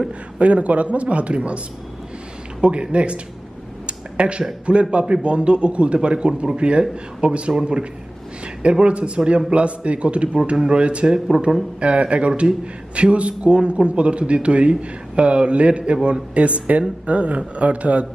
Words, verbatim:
ওইখানে করাত মাছ বা হাতুড়ি মাছ। ওকে, নেক্সট একশো এক, ফুলের পাপড়ি বন্ধ ও খুলতে পারে কোন প্রক্রিয়ায়? অবিশ্রবণ প্রক্রিয়া। এরপর হচ্ছে সোডিয়াম প্লাস এই কতটি প্রোটন রয়েছে? প্রোটন এগারোটি। ফিউজ কোন কোন পদার্থ দিয়ে তৈরি? লেড এবং এস এন, অর্থাৎ